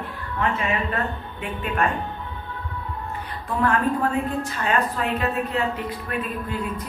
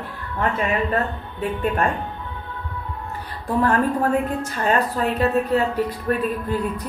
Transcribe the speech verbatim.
আমার চ্যানেলটা দেখতে পায়। তোমরা আমি তোমাদেরকে ছায়ার সহায়িকা থেকে আর টেক্সট বই থেকে খুঁজে দিচ্ছি,